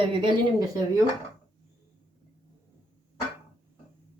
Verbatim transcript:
Seviyor, gelinim de seviyor.